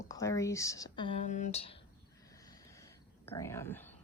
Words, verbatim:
Clarice and Graham.